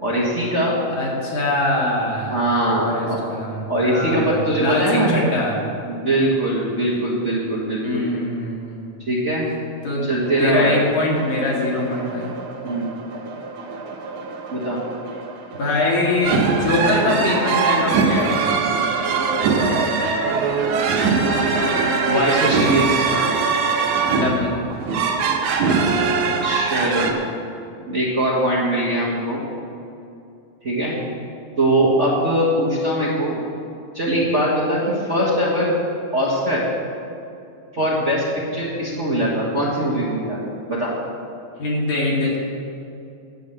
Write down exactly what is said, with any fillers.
और इसी का हाँ औ- फॉरेस्ट गंप, और इसी का हाँ, बस तुझे पता लाल है सिंह ना। चड्ढा। बिल्कुल बिल्कुल बिल्कुल बिल्कुल हम्म हम्म बिल्कुल। हम्म हम्म। ठीक है। तो चल तेरा तेरा बारी। एक पॉइंट, मेरा जीरो पॉइंट भाई। हम्म। बता। भाई जोकर का फेमस डायलॉग क्या है? Voice to sneeze. लवली। चलो एक और पॉइंट मिल गया हमको। ठीक है। तो अब पूछता हूँ मेरे को। चल एक बात बता कि first ever Oscar for best picture किसको मिला था, कौन सी मूवी को मिला था, बता। हिंट दे, हिंट दे।